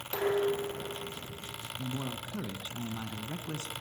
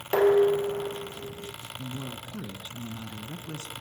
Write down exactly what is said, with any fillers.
The moral courage, no matter reckless